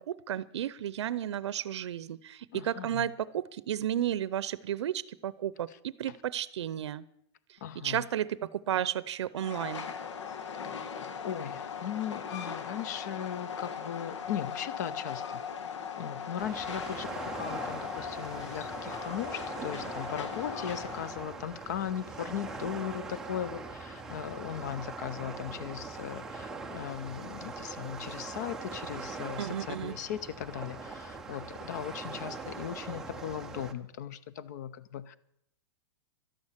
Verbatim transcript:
покупкам и их влиянии на вашу жизнь, и как Ага. онлайн-покупки изменили ваши привычки покупок и предпочтения. И Ага. часто ли ты покупаешь вообще онлайн? Ой, ну, м, раньше как бы не, вообще, да, часто. Вот. Но раньше я больше покупала там, допустим, для каких-то нужд, то есть там по работе я заказывала там ткани, фурнитуру, такое вот, э, онлайн заказывала там через, э, эм, эти самые, через сайты, через э, Мгм, социальные мгм. сети и так далее. Вот, да, очень часто и очень это было удобно, потому что это было как бы